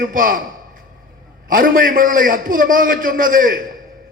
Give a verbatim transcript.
இருப்பார். அருமை மகளை அற்புதமாக சொன்னது